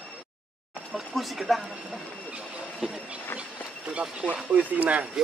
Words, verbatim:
Cui si cái đăng. Tôi đã ui xì mà.